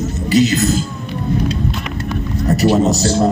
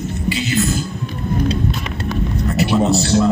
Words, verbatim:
give, akiwa anasema